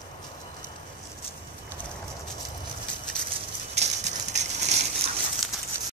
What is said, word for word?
(no speech)